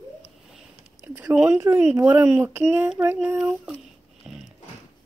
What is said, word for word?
If you're wondering what I'm looking at right now,